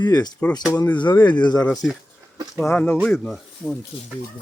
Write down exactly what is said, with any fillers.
Є, просто вони зелені зараз, їх погано видно. Вон тут видно.